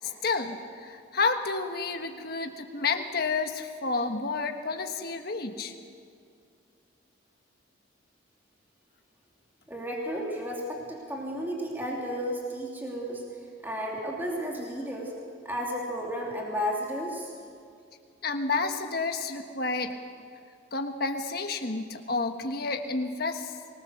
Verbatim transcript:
Still, how do we recruit mentors for board policy reach? Recruit respected community elders, teachers, and uh, business leaders as a program ambassadors. Ambassadors require compensation or clear invest